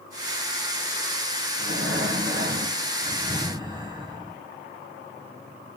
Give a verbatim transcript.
(no speech)